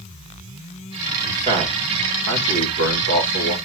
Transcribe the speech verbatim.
In fact, I believe burn fossil